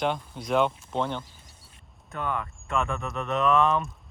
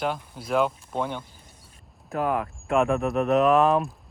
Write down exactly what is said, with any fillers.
взяв, поняв. Так, та-да-да-да-дам.